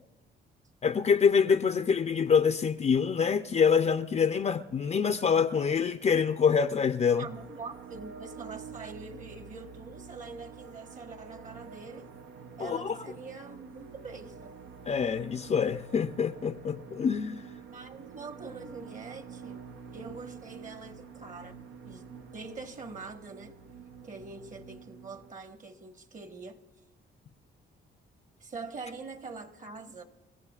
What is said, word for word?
É porque teve depois aquele Big Brother cento e um, né? Que ela já não queria nem mais, nem mais falar com ele, ele querendo correr atrás dela. Nossa, depois que ela saiu e vi- e viu tudo, se ela ainda quisesse olhar na cara dele, ela seria muito besta. É, isso é. Mas voltando a Juliette, eu gostei dela de cara. Desde a chamada, né? Que a gente ia ter que votar em que a gente queria. Só que ali naquela casa.